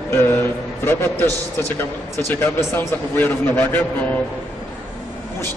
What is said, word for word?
Robot też, co ciekawe, co ciekawe, sam zachowuje równowagę, bo